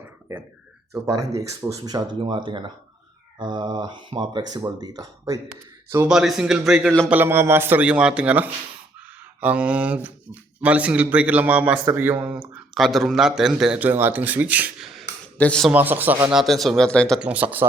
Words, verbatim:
Ayan. So, para hindi expose masyado yung ating ano, uh, mga flexible dito. Okay. So, bali single breaker lang pala mga master yung ating ano, ang bali single breaker lang mga master yung kada room natin. Then, ito yung ating switch. Then, sumasaksakan natin. So, meron tayong tatlong saksa.